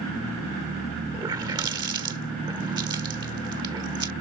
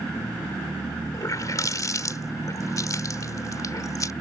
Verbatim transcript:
(no speech)